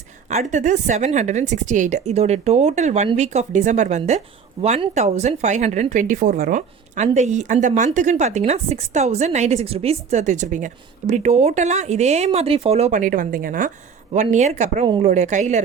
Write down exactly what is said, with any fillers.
அடுத்தது seven hundred and sixty eight இதோட total one week of December வந்து one thousand five hundred and twenty four வரும். அந்த அந்த மந்த்துக்குன்னு பார்த்தீங்கன்னா six thousand ninety six rupees சேர்த்து வச்சுருப்பீங்க. இப்படி டோட்டலாக இதே மாதிரி ஃபாலோ பண்ணிட்டு வந்தீங்கன்னா ஒன் இயர்க்கு அப்புறம் உங்களுடைய கையில்